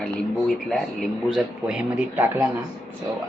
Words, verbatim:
लिंबू घेतला. लिंबू जर पोह्यामध्ये टाकला ना, चव